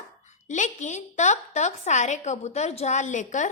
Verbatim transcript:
लेकिन तब तक सारे कबूतर जाल लेकर